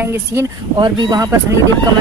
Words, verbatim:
scene और भी वहाँ पर शनिदेव का